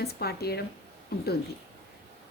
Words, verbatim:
Party చేయడం ఉంటుంది.